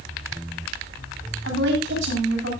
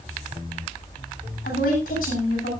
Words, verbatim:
A boy pitching in the